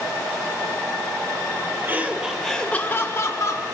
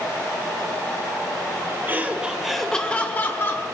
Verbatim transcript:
(no speech)